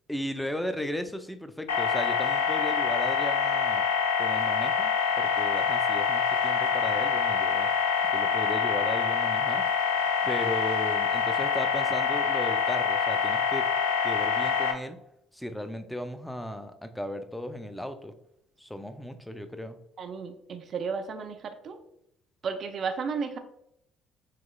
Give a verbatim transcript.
Y luego de regreso, sí, perfecto. O sea, yo también podría ayudar a Adrián con el manejo, porque ajá, si es mucho tiempo para él, bueno, yo, yo lo podría ayudar a él a manejar. Pero entonces estaba pensando lo del carro, o sea, tienes que, que ver bien con él si realmente vamos a, a caber todos en el auto. Somos muchos, yo creo. Dani, ¿en serio vas a manejar tú? Porque si vas a manejar